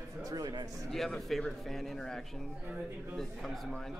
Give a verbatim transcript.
It's really nice. Do you have a favorite fan interaction that comes to mind?